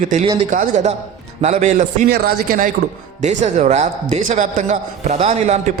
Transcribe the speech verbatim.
తెలియంది కాదు కదా. నలభై ఏళ్ళ సీనియర్ రాజకీయ నాయకుడు, దేశ దేశవ్యాప్తంగా ప్రధాని లాంటి